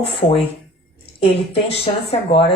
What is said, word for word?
foi. Ele tem chance agora